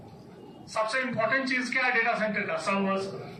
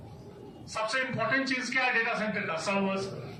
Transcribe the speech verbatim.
सबसे इंपॉर्टेंट चीज क्या है डेटा सेंटर का? सर्वर्स।